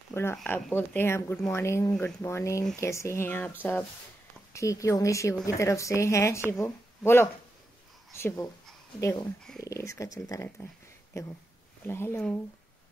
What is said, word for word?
बोला आप बोलते हैं आप गुड मॉर्निंग गुड मॉर्निंग, कैसे हैं आप सब? ठीक ही होंगे शिवू की तरफ से। हैं शिवू? बोलो शिवू। देखो ये इसका चलता रहता है। देखो बोला हेलो।